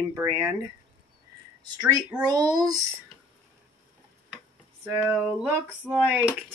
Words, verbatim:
brand. Street Rules. So looks like